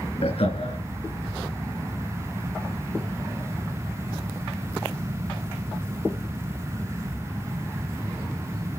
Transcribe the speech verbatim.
Datang.